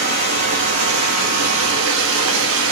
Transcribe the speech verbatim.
(no speech)